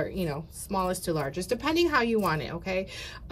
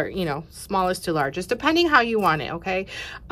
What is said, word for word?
or, you know, smallest to largest, depending how you want it, okay?